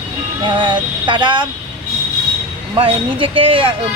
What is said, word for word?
তারা নিজেকে